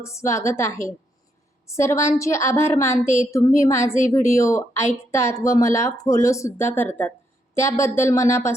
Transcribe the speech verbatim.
स्वागत आहे। सर्वांचे आभार मानते, तुम्ही माझे व्हिडिओ ऐकतात व मला फॉलो सुद्धा करतात, त्याबद्दल मनापासून